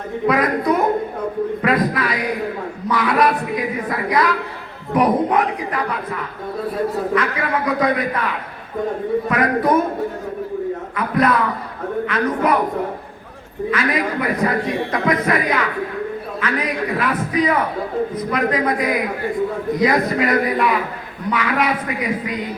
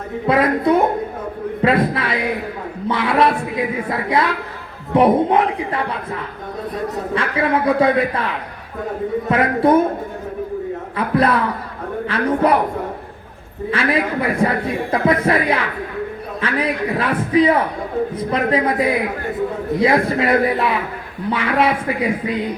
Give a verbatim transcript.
परंतु प्रश्न आहे महाराज केजी सारख्या बहुमोल किताबाचा आक्रमक होतोय बेताळ, परंतु आपला अनुभव, अनेक वर्षाची तपश्चर्या, अनेक राष्ट्रीय स्पर्धेमध्ये यश मिळवलेला महाराष्ट्र केसरी